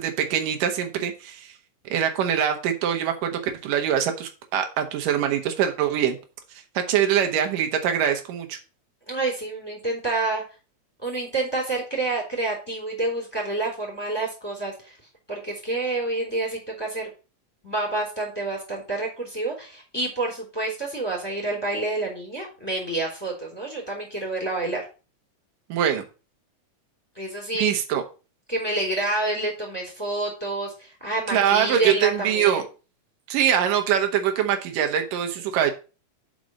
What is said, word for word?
de pequeñita siempre era con el arte y todo. Yo me acuerdo que tú le ayudas a tus, a, a tus hermanitos, pero bien. Está chévere la idea, Angelita, te agradezco mucho. Ay, sí, uno intenta, uno intenta ser crea- creativo y de buscarle la forma a las cosas, porque es que hoy en día sí toca ser ba- bastante, bastante recursivo. Y por supuesto, si vas a ir al baile de la niña, me envías fotos, ¿no? Yo también quiero verla bailar. Bueno, Eso sí, listo. que me le grabes, le tomes fotos, ay, Claro, yo te maquíllenla también. envío. Sí, ah, no, claro, tengo que maquillarla y todo eso, su cabello